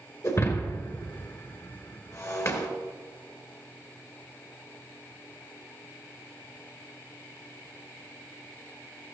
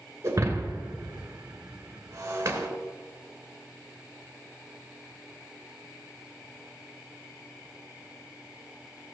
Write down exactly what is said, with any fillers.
(no speech)